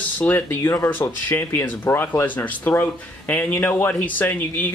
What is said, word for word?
slit the Universal Champion's Brock Lesnar's throat. And you know what? He's saying you, you